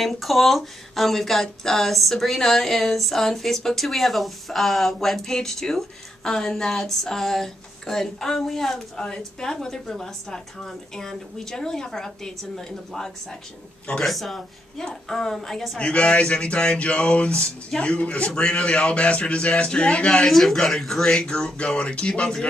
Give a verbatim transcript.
I'm Cole. Um, we've got uh, Sabrina is on Facebook too. We have a uh, web page too, uh, and that's uh, go ahead. Um, we have uh, it's bad weather burlesque dot com, and we generally have our updates in the in the blog section. Okay. So yeah, um, I guess our, you guys, Anytime Jones, yep, you, yep. Sabrina, the Alabaster Disaster. Yep. You guys have got a great group going. To keep we up the good.